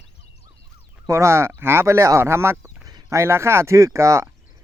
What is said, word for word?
เพราะว่าหาไปแล้วถ้ามักให้ราคาถูกก็